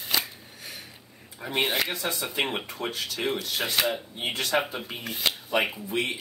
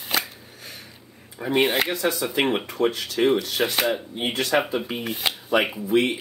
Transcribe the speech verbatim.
I mean, I guess that's the thing with Twitch too. It's just that you just have to be like we